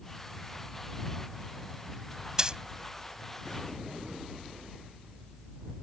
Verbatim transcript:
(no speech)